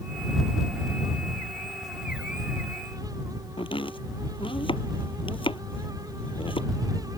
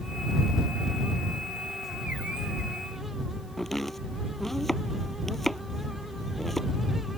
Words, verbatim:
(no speech)